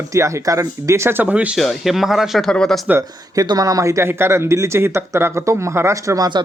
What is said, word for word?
आहे, कारण देशाचं भविष्य हे महाराष्ट्र ठरवत असतं हे तुम्हाला माहिती आहे, कारण दिल्लीचेही तख्त राखतो महाराष्ट्र माझा